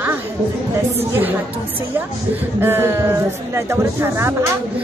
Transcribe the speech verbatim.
معاهد السياحة التونسية في دورتها الرابعة.